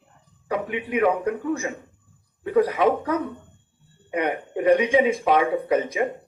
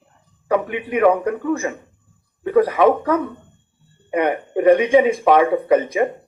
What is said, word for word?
completely wrong conclusion. Because how come uh, religion is part of culture